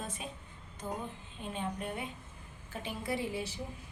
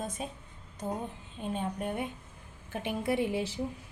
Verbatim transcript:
હશે તો એને આપણે હવે કટિંગ કરી લઈશું।